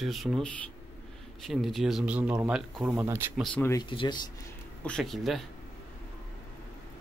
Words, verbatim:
diyorsunuz. Şimdi cihazımızın normal korumadan çıkmasını bekleyeceğiz. Bu şekilde